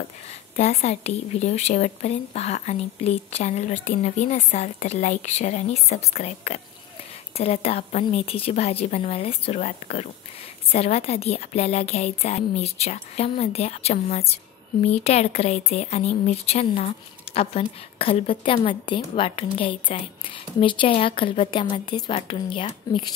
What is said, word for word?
त्यासाठी व्हिडिओ शेवटपर्यंत पहा आणि प्लीज चॅनलवरती नवीन असाल तर लाईक, शेअर आणि सबस्क्राईब करा। चला तर आपण मेथीची भाजी बनवायला सुरुवात करू। सर्वात आधी आपल्याला घ्यायचा आहे मिरच्या। त्यामध्ये चम्मच मीठ ॲड करायचे आणि मिरच्यांना आपण खलबत्त्यामध्ये वाटून घ्यायचं आहे। मिरच्या या खलबत्त्यामध्येच वाटून घ्या। मिक्स